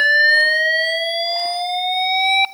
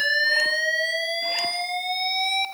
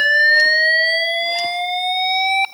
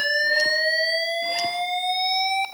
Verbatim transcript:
(no speech)